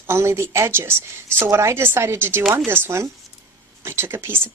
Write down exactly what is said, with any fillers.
only the edges. So what I decided to do on this one, I took a piece of